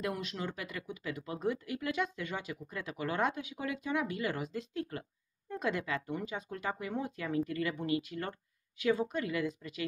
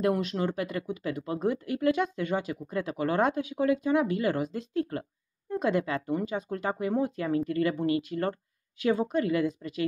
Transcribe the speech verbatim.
De un șnur petrecut pe după gât, îi plăcea să se joace cu cretă colorată și colecționa bile roz de sticlă. Încă de pe atunci asculta cu emoție amintirile bunicilor și evocările despre cei